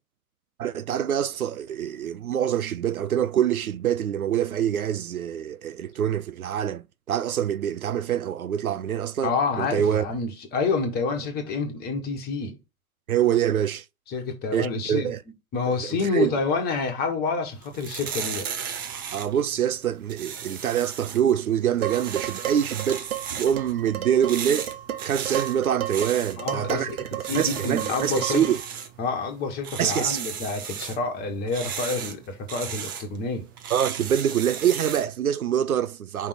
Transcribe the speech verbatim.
انت عارف بقى يا اسطى، إيه، معظم الشيبات او تقريبا كل الشيبات اللي موجوده في اي جهاز آه، الكتروني في العالم، انت عارف اصلا بي- بي- بيتعمل فين او او بيطلع منين اصلا؟ اه من عارف يا تايوان. عم، ش- ايوه من تايوان، شركه ام ام تي سي. هو دي يا باشا. شركه هي تايوان الش... الشركة- ما هو الصين متخيل؟ وتايوان هيحاربوا بعض عشان خاطر الشركه دي. اه بص يا اسطى، البتاع ده يا اسطى فلوس فلوس جامده جامده، شوف اي شيبات في ام الدنيا دي كلها خمسة وتسعين بالمية طالعه من تايوان. اه انت عارف اس- ماسك ال- ماسك ماسك اكبر السوق، شركه، اه اكبر شركه في ماسك العالم السوق. بتاعت الشراء اللي هي الرقائق الرقائق الالكترونيه. اه الشيبات دي كلها، اي حاجه بقى في جهاز كمبيوتر، في, في